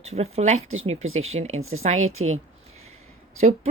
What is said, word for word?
to reflect his new position in society. So